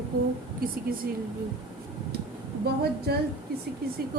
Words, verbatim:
को किसी किसी बहुत जल्द किसी किसी को